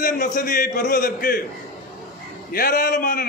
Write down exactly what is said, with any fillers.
வசதியை பெறுவதற்கு ஏராளமான